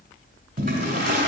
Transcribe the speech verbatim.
(no speech)